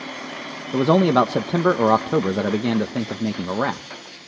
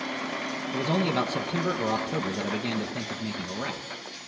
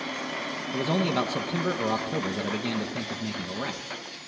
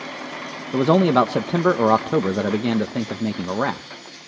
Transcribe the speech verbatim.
It was only about September or October that I began to think of making a raft.